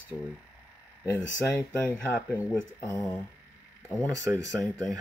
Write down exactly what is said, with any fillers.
story. And the same thing happened with, um, I want to say the same thing